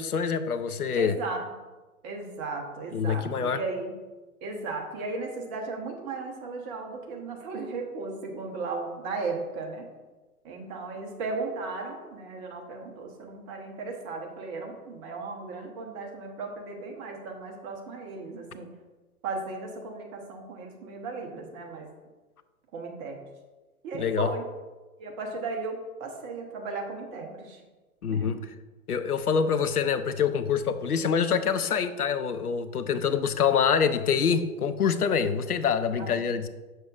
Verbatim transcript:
Opções, né, para você Exato, exato, um leque exato. E maior. aí exato. E aí a necessidade era muito maior em sala de aula do que na sala de repouso, segundo lá o na época, né. Então eles perguntaram, né, a geral perguntou se eu não estaria interessada. Eu falei: "Era um é uma grande oportunidade também para eu aprender bem mais, estando mais próxima a eles, assim, fazendo essa comunicação com eles por meio da Libras, né, mas como intérprete". E aí foi. Legal. E a partir daí eu passei a trabalhar como intérprete, né. Uhum. Eu eu falando para você, né, eu prestei o concurso para polícia, mas eu já quero sair, tá. Eu eu tô tentando buscar uma área de T I, concurso também. Eu gostei da da brincadeira de